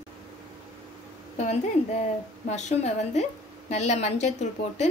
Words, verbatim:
இப்போ வந்து இந்த மஷ்ரூமை வந்து நல்ல மஞ்சள் தூள் போட்டு